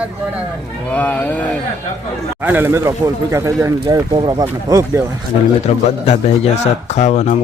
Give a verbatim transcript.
Finally મિત્રો ફૂલ ભૂખ્યા થઈ જાય જાય કોબરા પાક ને ભૂખ દેવાય. મિત્રો બધા બે જાય ખાવાના